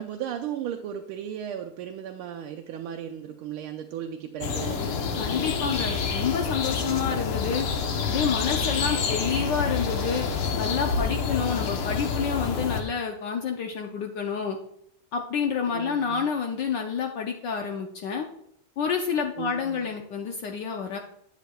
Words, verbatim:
போது அது உங்களுக்கு ஒரு பெரிய ஒரு பெருமிதமா இருக்கிற மாரி இருந்திருக்கும் இல்லையா? அந்த தோல்விக்கு பிறகு. கண்டிப்பாங்க. ரொம்ப சந்தோஷமா இருந்தது. அப்படியே மனசெல்லாம் தெளிவா இருந்தது. நல்லா படிக்கணும். நம்ம படிப்புலயும் வந்து நல்ல கான்சன்ட்ரேஷன் குடுக்கணும். அப்படின்ற மாரிலாம் ம். நானும் வந்து நல்லா படிக்க ஆரம்பிச்சேன். ஒரு சில ம். பாடங்கள் எனக்கு வந்து சரியா வர